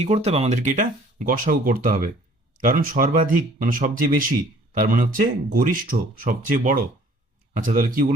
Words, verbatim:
কি করতে হবে আমাদেরকে, এটা গসাগু করতে হবে, কারণ সর্বাধিক মানে সবচেয়ে বেশি, তার মানে হচ্ছে গরিষ্ঠ, সবচেয়ে বড়। আচ্ছা তাহলে কি